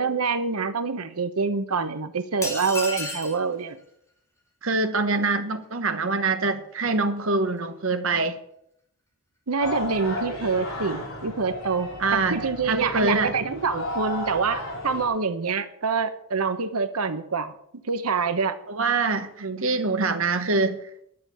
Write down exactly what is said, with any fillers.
เริ่มแรกนี่นะต้องไปหาเอเจนต์ก่อนเลยเราไปเสิร์ชว่า work and travel เนี่ยคือตอนนี้นะต้องต้องถามนะว่านะจะให้น้องเพิร์ลหรือน้องเพิร์ลไปน่าจะเป็นพี่เพิร์ลสิพี่เพิร์ลโตแต่คือจริงๆอยากอยากให้ไปทั้งสองคนแต่ว่าถ้ามองอย่างเงี้ยก็ลองพี่เพิร์ลก่อนดีกว่าผู้ชายด้วยเพราะว่าที่หนูถามนะคือ